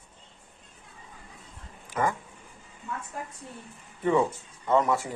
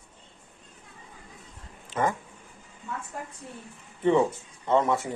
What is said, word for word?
হ্যাঁ মাছ কাটছি কি গো আবার মাছ